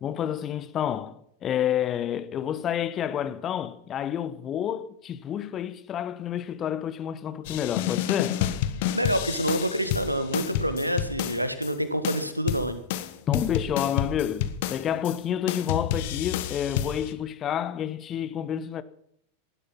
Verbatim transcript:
Vamos fazer o seguinte, então. É, eu vou sair aqui agora, então. Aí eu vou, te busco aí e te trago aqui no meu escritório para eu te mostrar um pouquinho melhor. Pode ser? Legal, porque eu não vou acreditar não. Muita promessa e acho que não tem como fazer isso tudo não. Então fechou, meu amigo. Daqui a pouquinho eu tô de volta aqui. É, eu vou aí te buscar e a gente combina isso melhor.